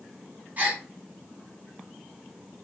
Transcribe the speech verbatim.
(no speech)